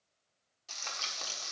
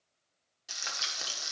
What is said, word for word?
(no speech)